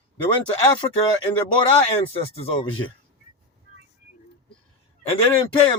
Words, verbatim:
They went to Africa and they brought our ancestors over here. And they didn't pay them.